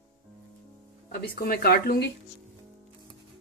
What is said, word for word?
अब इसको मैं काट लूंगी।